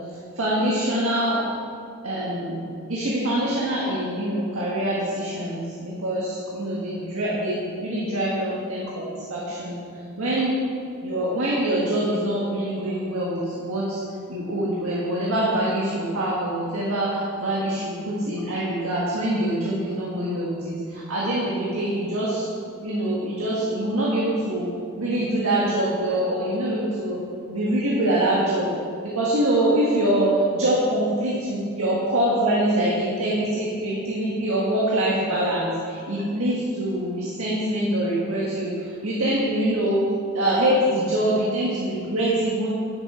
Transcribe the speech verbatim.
foundational um it should be foundational in you know career decisions, because you know they dri- they really drive long-term satisfaction. when your when your job is not really going well with what you hold, when whatever values you have or whatever values you put in high regards, when your job is not going well with it, at the end of the day you just you know you just you will not be able to really do that job well, or you'll not be able to be really good at that job. Because you know if your job conflicts with your core values like integrity, creativity, or work life balance, it leads to resentment or regret. You you tend to you know uh, hate the job, you tend to regret even